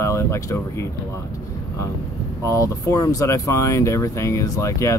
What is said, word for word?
It likes to overheat a lot. Um, all the forums that I find, everything is like, yeah,